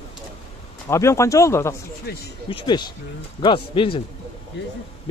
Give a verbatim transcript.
Объем qancha oldi? uch besh. uch besh. Gaz, benzin. Benzin.